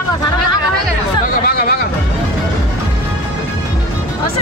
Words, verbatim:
भागा भागा भागा